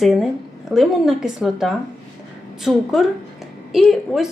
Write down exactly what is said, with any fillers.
лимонна кислота, цукор і ось